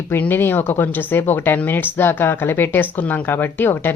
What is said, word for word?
పిండిని ఒక కొంచెం సేపు ఒక టెన్ మినిట్స్ దాకా కలిపెట్టేసుకున్నాం కాబట్టి ఒక టెన్